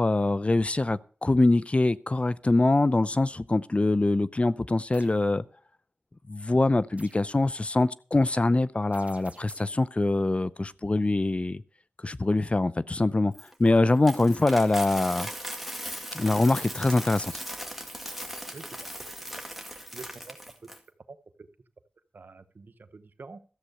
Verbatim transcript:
Heu, réussir à communiquer correctement dans le sens où quand le le le client potentiel, heu, voit ma publication, se sente concerné par la la prestation que que je pourrais lui que je pourrais lui faire, en fait, tout simplement. Mais, heu, j'avoue encore une fois la la la remarque est très intéressante. Oui, c'est ça. Tu laisses ton offre un peu différemment pour qu'elle touche peut-être un public un peu différent.